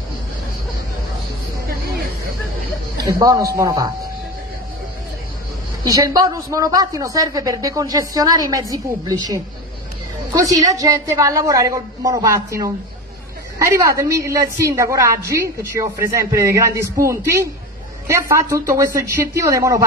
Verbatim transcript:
Il bonus monopattino. Dice il bonus monopattino serve per decongestionare i mezzi pubblici, così la gente va a lavorare col monopattino. È arrivato il, il sindaco Raggi, che ci offre sempre dei grandi spunti, e ha fatto tutto questo incentivo dei monopattini.